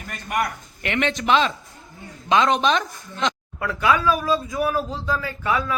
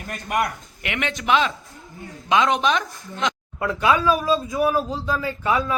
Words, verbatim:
એમ H બાર બારો બાર. પણ કાલનો vlog જોવાનું ભૂલતા નહીં. કાલના